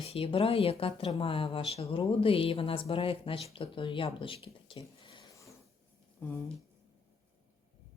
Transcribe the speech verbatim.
фібра, яка тримає ваші груди, і вона збирає їх начебто то яблучки такі.